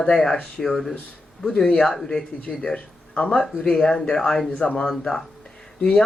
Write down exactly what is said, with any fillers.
Da yaşıyoruz. Bu dünya üreticidir ama üreyendir aynı zamanda. Dünya